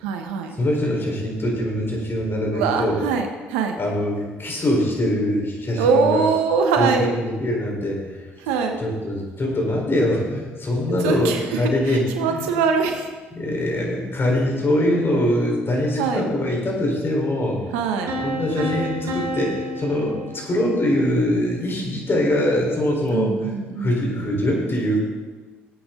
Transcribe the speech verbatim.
はいはい。その人の写真と自分の写真を並うわ、べると、はいはい。あの、キスをしてる写真がおお、はい。永遠に見れるなんて、はい。ちょっとちょっと待てよ。そんなちょっと、きの仮に気持ち悪い。えー仮にそういうのを他に好きはい。な子がいたとしても、はい。そんな写真作って、その作ろうという意思自体がそもそもうん。不純不純っていう